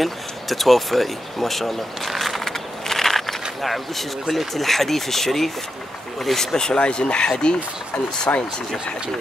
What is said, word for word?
to twelve thirty, mashallah. This is Kulliyat al-Hadith al-Sharif, where they specialize in hadith and sciences of hadith.